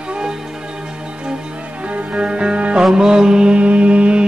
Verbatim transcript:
Aman